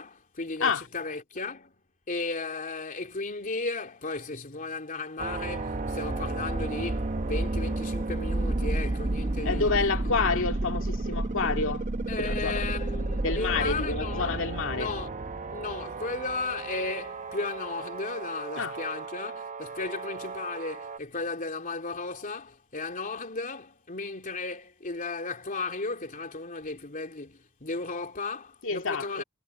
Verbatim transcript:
quindi da Ah, Civitavecchia. E, eh, e quindi poi se si vuole andare al mare stiamo parlando di venti venticinque minuti, ecco, niente e di... dov'è l'acquario, il famosissimo acquario? Quella zona Ehm, del il mare, dico, mare la zona del no, mare. no, no, quella è più a nord, la, la Ah, spiaggia, la spiaggia principale è quella della Malvarosa, è a nord, mentre il- l'acquario, che tra l'altro è uno dei più belli d'Europa, sì, lo puoi trovare esatto.